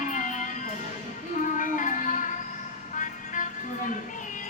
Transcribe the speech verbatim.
చూడండి